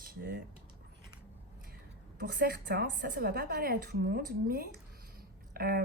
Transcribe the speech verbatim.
Ok. Pour certains, ça, ça va pas parler à tout le monde, mais euh,